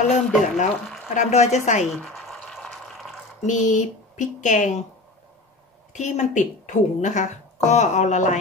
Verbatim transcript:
เริ่มเดือดแล้วมาดามดอยจะใส่มีพริกแกงที่มันติดถุงนะคะก็เอาละลาย